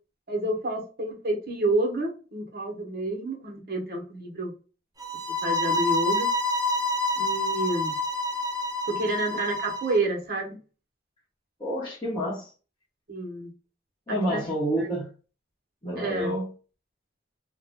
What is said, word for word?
Mas eu faço, tenho feito yoga em casa mesmo, quando tenho tempo livre eu fico fazendo yoga. E tô querendo entrar na capoeira, sabe? Poxa, que massa. Sim. É massa, uma luta. É.